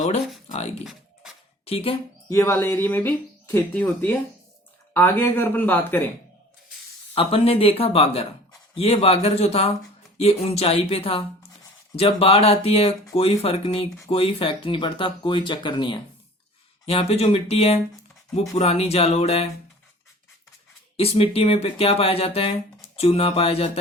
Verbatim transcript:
Load आएगी। ठीक है, ये वाले एरिया में भी खेती होती है। आगे अगर अपन बात करें, अपन ने देखा बागर, ये बागर जो था ये ऊंचाई पे था। जब बाढ़ आती है कोई फर्क नहीं, कोई इफेक्ट नहीं पड़ता, कोई चक्कर नहीं है। यहाँ पे जो मिट्टी है वो पुरानी जालोड़ है। इस मिट्टी में क्या पाया जाता है? चूना पाया जाता है।